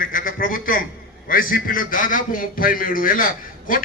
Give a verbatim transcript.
గత ప్రభుత్వం వైసీపీలో దాదాపు ముప్పై మూడు వేల కోట్ల